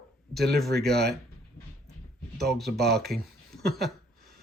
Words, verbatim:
Delivery guy. Dogs are barking.